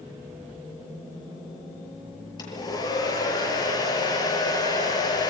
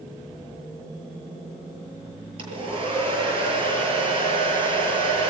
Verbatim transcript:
(no speech)